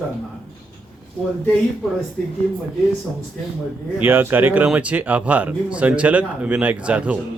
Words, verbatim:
कोणत्याही परिस्थितीमध्ये संस्थेमध्ये या कार्यक्रमाचे आभार संचालक विनायक जाधव.